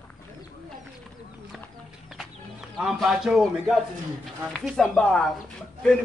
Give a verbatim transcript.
Ampacho megati. Fisa mba